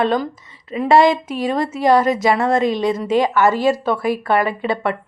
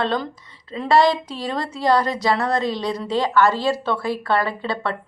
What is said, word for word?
ரெண்டாயிரத்தி இருபத்தி ஆறு ஜனவரியிலிருந்தே அரியர் தொகை கணக்கிடப்பட்டு